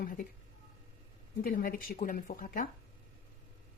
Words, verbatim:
هذيك ندير لهم هذيك الشيكوله من فوق هكا